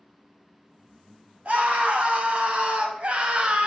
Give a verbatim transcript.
Oh, God!